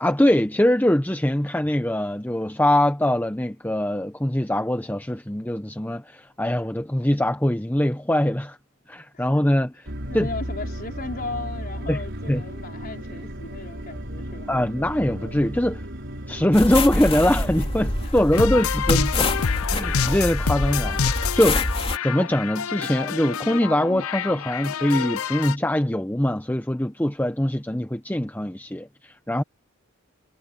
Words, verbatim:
啊，对，其实就是之前看那个，就刷到了那个空气炸锅的小视频，就是什么，哎呀，我的空气炸锅已经累坏了。然后呢，这，用什么十分钟，然后对就对能满汉全席那种感觉是吧？啊，那也不至于，就是十分钟不可能了，你们做什么都十分钟，你这个夸张了。就怎么讲呢？之前就空气炸锅，它是好像可以不用加油嘛，所以说就做出来东西整体会健康一些。然后。